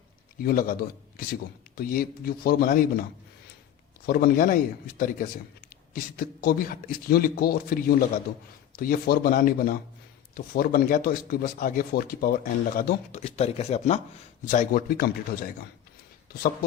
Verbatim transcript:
You लगा दो किसी को, तो ये यू फोर बना नहीं बना, फोर बन गया ना ये इस तरीके से। किसी को भी हट इस यूँ लिखो और फिर यूँ लगा दो, तो ये फोर बना नहीं बना, तो फोर बन गया, तो इसके बस आगे फोर की पावर एन लगा दो, तो इस तरीके से अपना जाइगोट भी कंप्लीट हो जाएगा। तो सबको